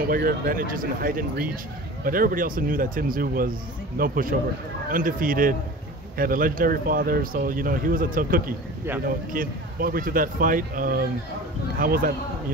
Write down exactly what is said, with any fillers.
what your advantages and height and reach, but everybody also knew that Tim Tszyu was no pushover, undefeated, had a legendary father, so you know he was a tough cookie. Yeah. You know, walk me through that fight. Um, how was that? You